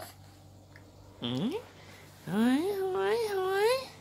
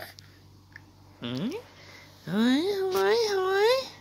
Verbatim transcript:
Hmm? Hoi, hoi, hoi.